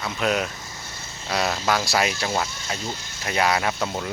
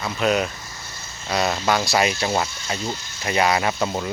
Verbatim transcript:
อำเภอบางไทรจังหวัดอยุธยานะครับตำบล